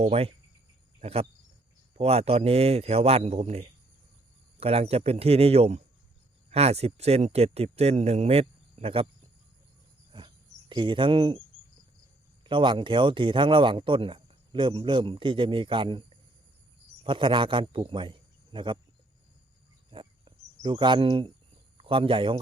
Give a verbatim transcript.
โอไหมนะครับเพราะว่าตอนนี้แถวบ้านผมนี่กำลังจะเป็นที่นิยมห้าสิบเซนเจ็ดสิบเซนหนึ่งเมตรนะครับถี่ทั้งระหว่างแถวถี่ทั้งระหว่างต้นเริ่มเริ่มที่จะมีการพัฒนาการปลูกใหม่นะครับดูการความใหญ่ของ